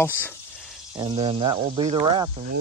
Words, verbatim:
And then that will be the wrap. And we'll